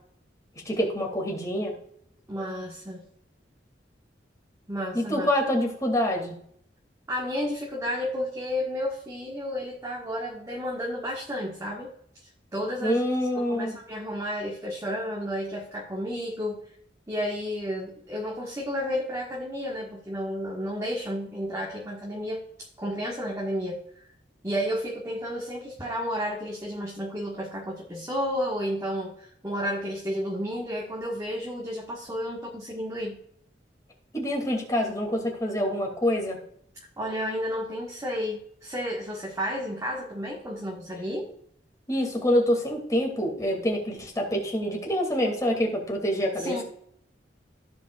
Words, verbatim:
estiquei com uma corridinha. Massa. Massa. E tu, massa. Qual é a tua dificuldade? A minha dificuldade é porque meu filho, ele tá agora demandando bastante, sabe? Todas as vezes hum. que eu começo a me arrumar, ele fica chorando, aí quer ficar comigo. E aí eu não consigo levar ele pra academia, né? Porque não, não, não deixam entrar aqui com a academia, com criança na academia. E aí eu fico tentando sempre esperar um horário que ele esteja mais tranquilo pra ficar com outra pessoa, ou então um horário que ele esteja dormindo, e aí quando eu vejo, o dia já passou e eu não tô conseguindo ir. E dentro de casa, não consegue fazer alguma coisa? Olha, eu ainda não pensei. Você, você faz em casa também, quando você não consegue ir? Isso, quando eu tô sem tempo, eu tenho aquele tapetinho de criança mesmo, sabe aquele pra proteger a cabeça? Sim.